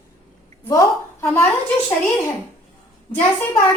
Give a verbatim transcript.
वो हमारा जो शरीर है, जैसे